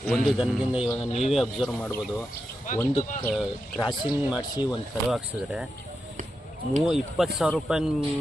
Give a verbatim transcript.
ಒಂದು ದನದಿಂದ ಇವಾಗ ನೀವೇ ಅಬ್ಸರ್ವ್ ಮಾಡ್ಬೋದು, ಒಂದು ಕ್ರಾಸಿಂಗ್ ಮಾಡಿಸಿ ಒಂದು ಕರು ಹಾಕ್ಸಿದ್ರೆ ಮೂ ಇಪ್ಪತ್ತು ಸಾವಿರ ರೂಪಾಯಿ